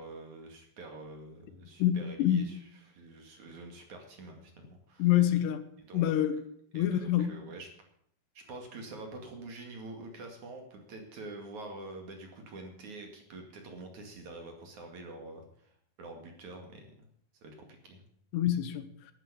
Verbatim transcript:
heu, super, heu, super ailier, su f zone super team, finalement. Ouais, c'est clair. Et Bah, donc heu et oui, vas-y, donc pardon. heu, ouais, je p je pense que ça va pas trop bouger niveau, heu, classement. On peut peut-être, heu, voir, heu, bah, du coup, Twente qui peut peut-être remonter s'ils arrivent à conserver leur, heu, leur buteur, mais ça va être compliqué. Oui, c'est sûr.